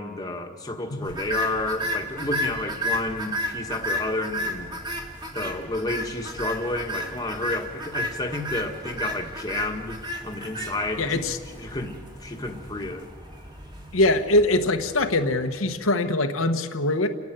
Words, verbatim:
the circle to where they are, like looking at like one piece after the other, and the, the lady, she's struggling, like come on, hurry up, because I, I think the thing got like jammed on the inside. Yeah, it's she couldn't she couldn't free it. Yeah, it, it's like stuck in there, and she's trying to like unscrew it.